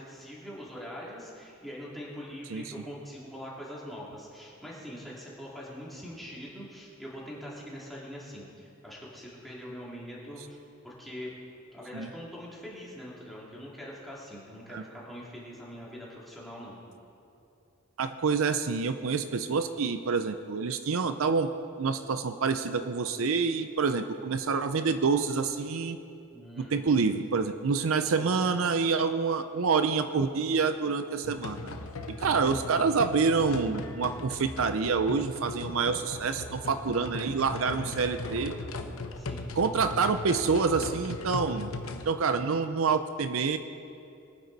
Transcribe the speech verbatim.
flexível os horários, e aí no tempo livre Sim, eu sim. consigo bolar coisas novas. Mas sim, isso aí que você falou faz muito sentido, e eu vou tentar seguir nessa linha sim. Acho que eu preciso perder o meu medo, porque a verdade é que eu Sim. não tô muito feliz, né, no trampo. Eu não quero ficar assim, eu não quero ficar tão infeliz na minha vida profissional, não. A coisa é assim, eu conheço pessoas que, por exemplo, eles tinham estavam numa situação parecida com você e, por exemplo, começaram a vender doces assim no Hum, tempo livre, por exemplo, nos finais de semana e alguma uma horinha por dia durante a semana. E cara, os caras abriram uma confeitaria hoje, fazem o maior sucesso, estão faturando aí, largaram o C L T, sim. contrataram pessoas assim, então, então cara, não, não há o que temer.